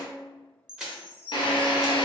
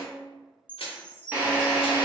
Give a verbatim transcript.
(no speech)